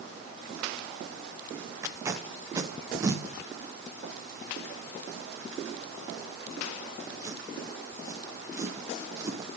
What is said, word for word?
(no speech)